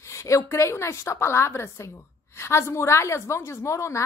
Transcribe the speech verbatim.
Eu creio nesta palavra, Senhor. As muralhas vão desmoronar.